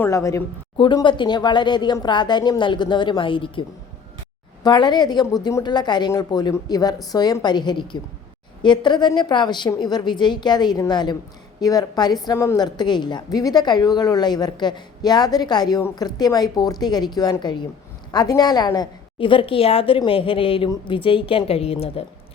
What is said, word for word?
ഉള്ളവരും കുടുംബത്തിന് വളരെയധികം പ്രാധാന്യം നൽകുന്നവരുമായിരിക്കും. വളരെയധികം ബുദ്ധിമുട്ടുള്ള കാര്യങ്ങൾ പോലും ഇവർ സ്വയം പരിഹരിക്കും. എത്ര തന്നെ പ്രാവശ്യം ഇവർ വിജയിക്കാതെ ഇരുന്നാലും ഇവർ പരിശ്രമം നിർത്തുകയില്ല. വിവിധ കഴിവുകളുള്ള ഇവർക്ക് യാതൊരു കാര്യവും കൃത്യമായി പൂർത്തീകരിക്കുവാൻ കഴിയും. അതിനാലാണ് ഇവർക്ക് യാതൊരു മേഖലയിലും വിജയിക്കാൻ കഴിയുന്നത്.